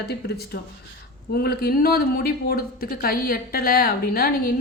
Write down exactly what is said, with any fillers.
எல்லாத்தையும் பிரிச்சிட்டோம். உங்களுக்கு இன்னும் அது முடி போடுறதுக்கு கை எட்டலை அப்படின்னா நீங்கள்